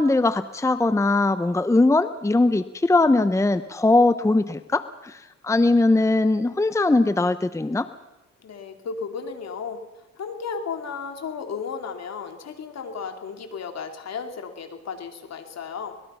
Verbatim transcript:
들과 같이 하거나 뭔가 응원 이런 게 필요하면은 더 도움이 될까? 아니면은 혼자 하는 게 나을 때도 있나? 네, 그 부분은요. 함께하거나 서로 응원하면 책임감과 동기부여가 자연스럽게 높아질 수가 있어요.